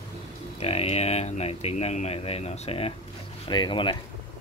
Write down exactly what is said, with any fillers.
cái này tính năng này đây nó sẽ đây các bạn này,